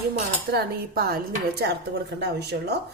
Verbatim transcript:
മാത്രമാണ് ഈ പാല് നിങ്ങൾ ചേർത്ത് കൊടുക്കേണ്ട ആവശ്യമുള്ളൂ.